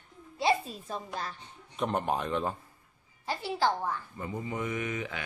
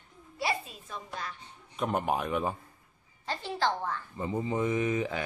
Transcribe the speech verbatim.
幾時送㗎？今日買㗎咯。喺邊度啊？咪妹妹誒。